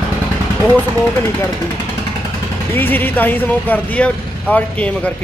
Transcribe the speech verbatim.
ਉਹ ਸਮੋਕ ਨਹੀਂ ਕਰਦੀ। ਡੀ ਸੀਰੀਜ਼ ਤਾਂ ਹੀ ਸਮੋਕ ਕਰਦੀ ਆ ਆਹ ਕੇਮ ਕਰਕੇ।